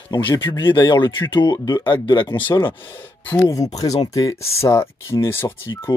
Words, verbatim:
Donc j'ai publié d'ailleurs le tuto de hack de la console pour vous présenter ça qui n'est sorti qu'au